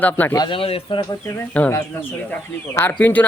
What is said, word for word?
আপনাকে আর পিন্টু